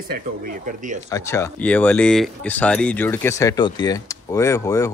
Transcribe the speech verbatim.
Set हो गई है, कर दिया। अच्छा, ये वाली ये सारी जुड़ के सेट होती है। ओए होए